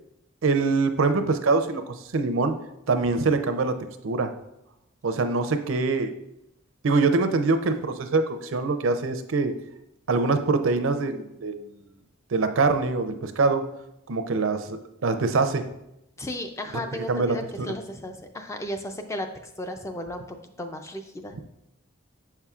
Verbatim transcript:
El, por ejemplo, el pescado, si lo coces en limón, también se le cambia la textura. O sea, no sé qué. Digo, yo tengo entendido que el proceso de cocción lo que hace es que algunas proteínas de, de- de la carne o del pescado, como que las, las deshace. Sí, ajá, Entonces le tengo cambia la entendido que eso textura. los deshace. Ajá, y eso hace que la textura se vuelva un poquito más rígida.